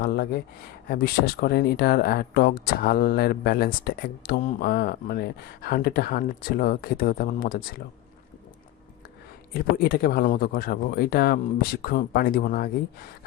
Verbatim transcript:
ভালো লাগে। বিশ্বাস করেন এটার টক ঝালের ব্যালেন্সটা একদম মানে হান্ড্রেডে হান্ড্রেড ছিল, খেতেও তেমন মজা ছিল। এরপর এটাকে ভালো মতো কষাবো। এটা বেশিক্ষণ পানি দিব না আগেই,